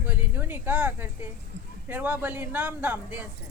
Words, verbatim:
બલી નું નિકાહ કરતે फिर वह बली नाम दाम दे